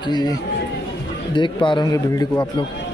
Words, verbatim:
कि देख पा रहे होंगे भीड़ को आप लोग।